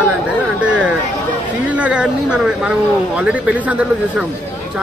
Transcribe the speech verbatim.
అంటే అంటే ఫీల్ గారిని మనం మనం ఆల్రెడీ పెళ్లి సందర్భంలో చూసాం.